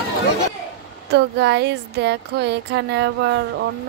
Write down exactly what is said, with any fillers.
তো গাইস দেখো এখানে আবার অন্য